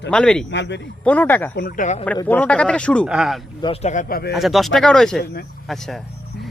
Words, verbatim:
Mulberry mulberry পনেরো টাকা পনেরো টাকা মানে পনেরো টাকা থেকে শুরু, হ্যাঁ দশ টাকা পাবে। আচ্ছা দশ টাকাও রয়েছে, আচ্ছা